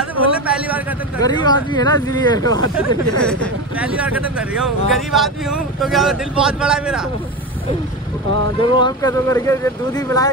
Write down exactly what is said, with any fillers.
बोले पहली बार खत्म कर गरीब आदमी है ना इसलिए पहली बार खत्म कर रही हूँ। गरीब आदमी हूँ तो क्या दिल बहुत बड़ा है मेरा। हाँ देखो हम कैसे करके दूध ही पिलाए।